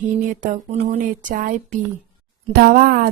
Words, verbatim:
महीने तक उन्होंने चाय पी। दवा